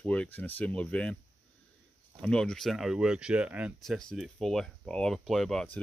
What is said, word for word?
works in a similar vein. I'm not one hundred percent how it works yet, I haven't tested it fully, but I'll have a play about today.